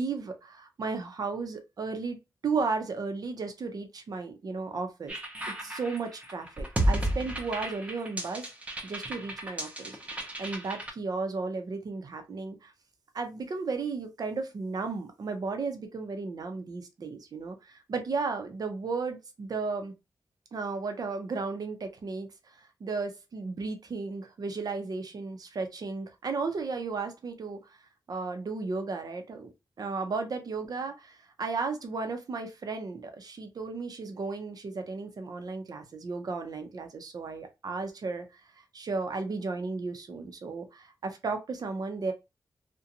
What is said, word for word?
leave my house early, two hours early, just to reach my you know office. It's so much traffic. I'll spend two hours only on bus just to reach my office, and that chaos, all everything happening. I've become very kind of numb. My body has become very numb these days, you know. But yeah, the words, the uh, what are grounding techniques, the s- breathing, visualization, stretching, and also, yeah, you asked me to uh, do yoga, right? Uh, about that yoga, I asked one of my friend. She told me she's going, she's attending some online classes, yoga online classes. So I asked her, sure, I'll be joining you soon. So I've talked to someone there.